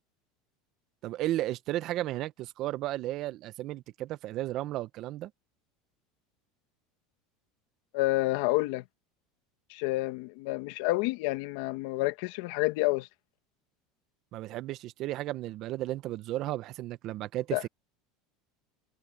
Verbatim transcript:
طب ايه اللي اشتريت حاجه من هناك تذكار بقى، اللي هي الاسامي اللي بتتكتب في ازاز رمله والكلام ده؟ أه هقول لك. مش م- مش قوي يعني، ما ما بركزش في الحاجات دي قوي اصلا. ما بتحبش تشتري حاجه من البلد اللي انت بتزورها بحيث انك لما كده لا، تفتكر؟